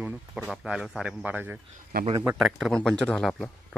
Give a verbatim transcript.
घेऊन परत आपल्या आल्यावर सारे पण पाडायचे. आपल्याला एक ट्रॅक्टर पण पंक्चर झाला आपला.